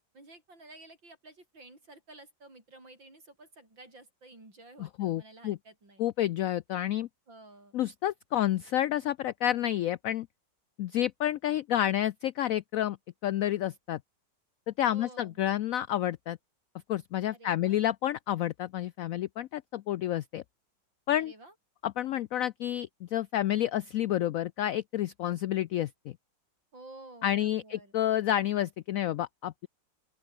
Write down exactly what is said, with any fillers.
म्हणजे एक म्हणायला गेलं, की आपलं जे फ्रेंड सर्कल असतं, मित्र-मैत्रिणीसोबत सगळ्यात जास्त एन्जॉय होतं, हो, म्हणायला खूप, हरकत नाही. खूप एन्जॉय होतं आणि हो. नुसताच कॉन्सर्ट असा प्रकार नाहीये, पण जे पण काही गाण्याचे कार्यक्रम एकंदरीत असतात, तर ते आम्हा हो. सगळ्यांना आवडतात. ऑफ कोर्स माझ्या अरे वाह! फॅमिलीला पण आवडतात. माझी फॅमिली पण त्यात सपोर्टिव्ह असते. पण अरे वाह! आपण म्हणतो ना, की जर फॅमिली असली बरोबर का एक रिस्पॉन्सिबिलिटी असते. हो, आणि बरोबर. एक अ, जाणीव असते, की नाही बाबा आप